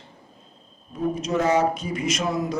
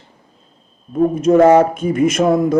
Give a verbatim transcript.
বুক জোড়া কি ভীষণ